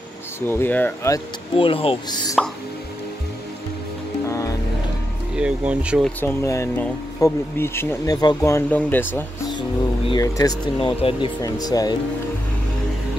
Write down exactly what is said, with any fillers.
So we are at Old House, and yeah, we're going to show some line now. Public beach not never gone down there, sir. So we are testing out a different side.